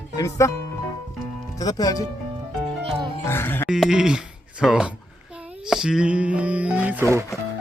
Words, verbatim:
재밌어? 대답해야지. 시소 시소